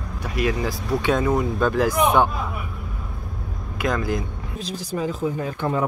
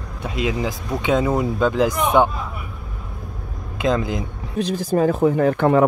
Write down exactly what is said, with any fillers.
تحيه للناس بوكانون باب العزة كاملين. جبت تسمع لي خويا هنايا الكاميرا